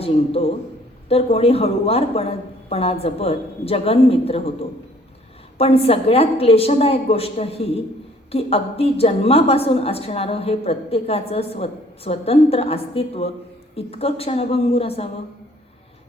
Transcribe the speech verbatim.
जिंकतो तर कोणी हळुवारपणा जपत जगन्मित्र होतो. पण सगळ्यात क्लेशदायक गोष्ट ही की अगदी जन्मापासून असणारं हे प्रत्येकाचं स्व स्वतंत्र अस्तित्व इतकं क्षणभंगूर असावं.